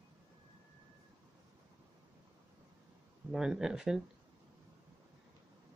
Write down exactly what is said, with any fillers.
طبعا اقفل.